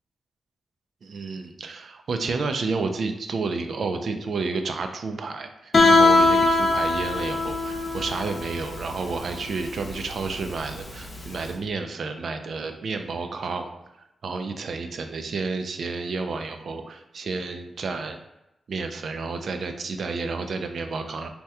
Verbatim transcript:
嗯，我前段时间我自己做了一个哦，我自己做了一个炸猪排，然后我给那个猪排腌了以后，我啥也没有，然后我还去专门去超市买的买的面粉，买的面包糠，然后一层一层的先先腌完以后，先蘸面粉，然后再蘸鸡蛋液，然后再蘸面包糠，